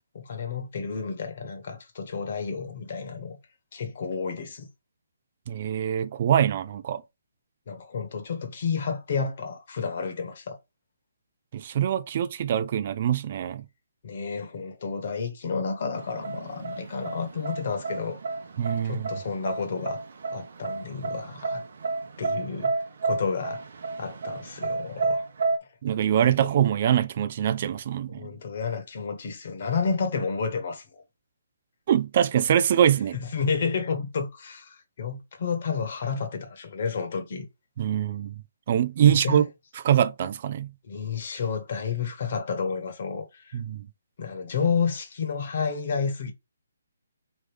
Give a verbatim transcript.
お金持ってるみたいな、なんかちょっとちょうだいよみたいなの結構多いです。ええー、怖いな、なんか。なんかほんとちょっと気張ってやっぱ普段歩いてました。それは気をつけて歩くようになりますね。ねえ、本当唾液の中だからまあないかなって思ってたんですけど、うちょっとん。そんなことがあったんで、うわーっていうことがあったんすよ。なんか言われた方も嫌な気持ちになっちゃいますもんね。本当嫌な気持ちっすよ。ななねん経っても覚えてますもん。確かにそれすごいですね。ですね、本当。よっぽど多分腹立ってたんでしょうね、その時。うん。印象深かったんですかね。印象だいぶ深かったと思います。もう、うん、あの常識の範囲外すぎ